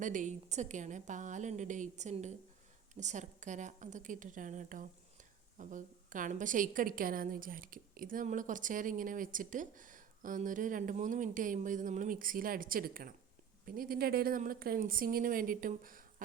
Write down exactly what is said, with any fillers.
ഇത് ഡേറ്റ്സ് ഒക്കെയാണ്, പാലുണ്ട്, ഡേറ്റ്സ് ഉണ്ട്, ശർക്കര അതൊക്കെ ഇട്ടിട്ടാണ് കേട്ടോ. അപ്പോൾ കാണുമ്പോൾ ഷെയ്ക്ക് അടിക്കാനാന്ന് വിചാരിക്കും. ഇത് നമ്മൾ കുറച്ച് നേരം ഇങ്ങനെ വെച്ചിട്ട് ഒന്നൊരു രണ്ട് മൂന്ന് മിനിറ്റ് കഴിയുമ്പോൾ ഇത് നമ്മൾ മിക്സിയിൽ അടിച്ചെടുക്കണം. പിന്നെ ഇതിൻ്റെ ഇടയിൽ നമ്മൾ ക്ലെൻസിങ്ങിന് വേണ്ടിയിട്ടും